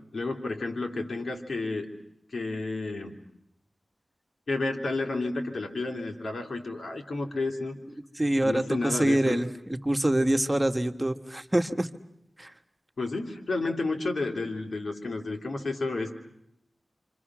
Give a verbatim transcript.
Luego, por ejemplo, que tengas que, que, que ver tal herramienta que te la pidan en el trabajo y tú, ay, ¿cómo crees, no? Sí, No ahora sé tocó nada de seguir eso. el, el curso de diez horas de YouTube. Pues sí, realmente mucho de, de- de los que nos dedicamos a eso es